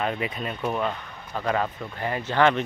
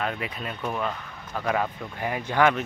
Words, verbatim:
आग देखने को अगर आप लोग हैं जहाँ भी